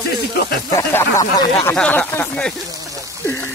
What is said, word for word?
Cześć,